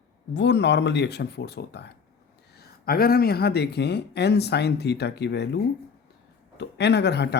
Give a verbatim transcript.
वो normal reaction force होता है। अगर हम यहाँ देखें एन साइन थीटा की वैल्यू, तो एन अगर हटा